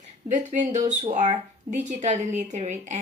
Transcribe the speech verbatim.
between those who are digitally literate and